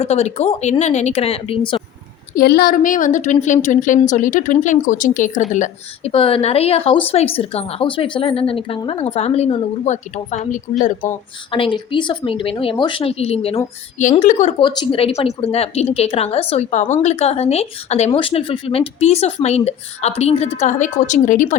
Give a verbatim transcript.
பொறுத்த வரைக்கும் என்ன நினைக்கிறேன் அப்படின்னு சொல் எல்லாருமே வந்து ட்வின் ஃப்ளேம் ட்வின் ஃப்ளேம்னு சொல்லிட்டு ட்வின் ஃப்ளேம் கோச்சிங் கேட்குறதில்ல. இப்போ நிறைய ஹவுஸ் ஒய்ஃப்ஸ் இருக்காங்க. ஹவுஸ் ஒய்ஃப்ஸ் எல்லாம் என்ன நினைக்கிறாங்கன்னா, நாங்கள் ஃபேமிலின்னு ஒன்று உருவாக்கிட்டோம், ஃபேமிலிக்குள்ளே இருக்கோம், ஆனால் எங்களுக்கு பீஸ் ஆஃப் மைண்ட் வேணும், எமோஷனல் ஹீலிங் வேணும், எங்களுக்கு ஒரு கோச்சிங் ரெடி பண்ணி கொடுங்க அப்படின்னு கேட்குறாங்க. ஸோ இப்போ அவங்களுக்காகவே அந்த emotional fulfilment, piece of mind அப்படிங்கிறதுக்காகவே coaching ready பண்ணி